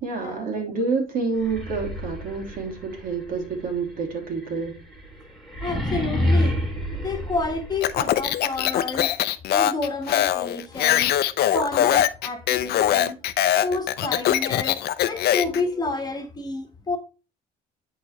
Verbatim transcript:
Yeah, like, do you think uh, cartoon friends would help us become better people? Absolutely. The qualities Avatar, the Doraemon Here's creation, your score. SpongeBob Correct. attitude, Incorrect. And Pooh's kindness, and Scooby's loyalty,